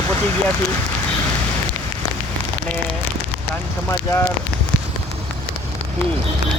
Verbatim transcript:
પહોંચી ગયા છીએ અને સાંજ સમાચારથી